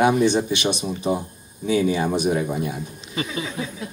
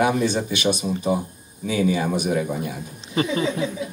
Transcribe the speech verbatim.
Rám nézett és azt mondta, néni ám az öreg anyád.